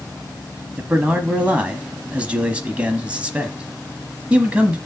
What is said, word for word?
If Bernard were alive, as Joyce began to suspect, he would come